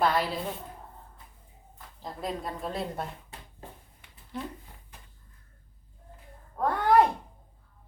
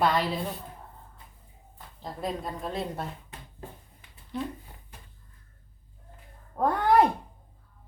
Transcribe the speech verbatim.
บายเลยลูกอยากเล่นกันก็เล่นไปว้าย